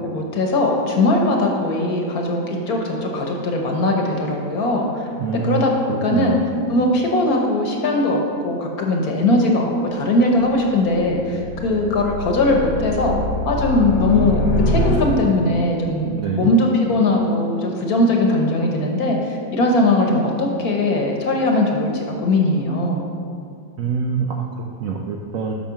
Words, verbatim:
못해서 주말마다 거의 가족 이쪽 저쪽 가족들을 만나게 되더라고요. 근데 그러다 음 보니까는 그렇군요. 너무 피곤하고 시간도 없고 가끔은 이제 에너지가 없고 다른 일도 하고 싶은데 그거를 거절을 못해서 아 좀 너무 그 책임감 때문에 좀 네. 몸도 피곤하고 좀 부정적인 감정이 드는데 이런 상황을 좀 어떻게 처리하면 좋을지가 고민이에요. 음 아 그렇군요. 일단